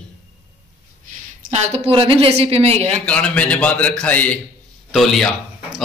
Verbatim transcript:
आज तो पूरा दिन रेसिपी में ही गया। कान मैंने बांध रखा है ये तौलिया।